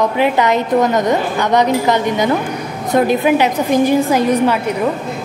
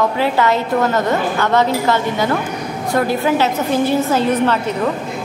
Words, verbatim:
Operate ಆಯಿತು ಅನ್ನೋದು ಆವಾಗಿನ ಕಾಲದಿಂದನೂ. So different types of ಇಂಜಿನ್ಸ್ನ use ಮಾಡ್ತಿದ್ರು.